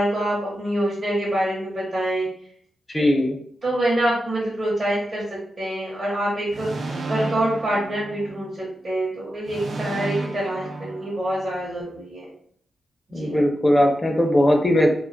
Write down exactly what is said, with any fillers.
को आप अपनी योजना के बारे में बताएँ। जी। तो वह ना आपको मतलब प्रोत्साहित कर सकते हैं और आप एक वर्कआउट पार्टनर भी ढूँढ सकते हैं, तो वही एक सहारे की तलाश करनी बहुत ज़्यादा ज़रूरी है। जी। बिल्कुल, आपने तो बहुत ही बेह